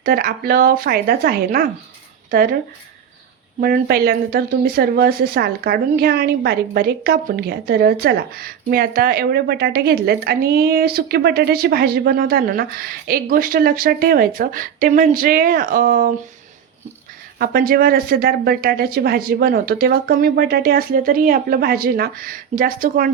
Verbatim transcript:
तर आपलं फायदाच आहे ना. तर म्हणून पहिल्यांदा तर तुम्ही सर्व असे साल काढून घ्या आणि बारीक बारीक कापून घ्या. तर चला, मी आता एवढे बटाटे घेतलेत. आणि सुकी बटाट्याची भाजी बनवताना ना एक गोष्ट लक्षात ठेवायचं, ते म्हणजे आपण जेव्हा रस्सेदार बटाट्याची भाजी बनवतो तेव्हा कमी बटाटे असले तरी आपलं भाजी ना जास्त क्वांटिटी